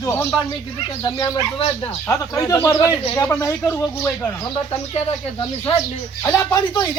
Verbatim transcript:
સોમવાર મેં કીધું કે જમ્યામાં જોવા જ ના. હા તો કહી દો માર ભાઈ કે આપણે નહીં કરવું ગુવાઈ ગણ. સોમવાર તમે કહેતા કે જમી છે જ નહીં. અલ્યા પાણી તો